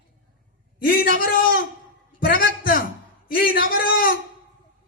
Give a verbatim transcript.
ఈయనెవరు? ప్రవక్త. ఈయనెవరు?